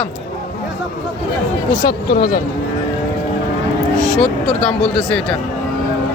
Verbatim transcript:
পঁচাত্তর হাজার সত্তর দাম বলতেছে এটা।